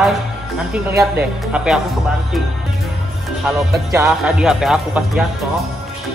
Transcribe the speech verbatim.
Guys, nanti ngeliat deh H P aku kebanting. Kalau pecah tadi H P aku pas jatuh,